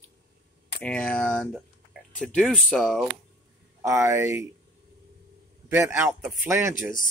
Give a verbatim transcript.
And to do so, I bent out the flanges